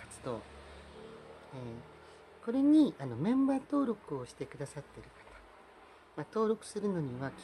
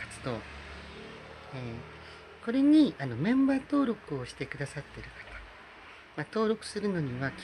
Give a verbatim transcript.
活動、えー、これにあのメンバー登録をしてくださっている方、まあ、登録するのには